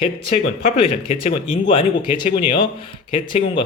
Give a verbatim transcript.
개체군, population, 개체군, 인구 아니고 개체군이에요. 개체군과